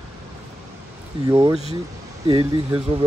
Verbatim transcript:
E hoje ele resolveu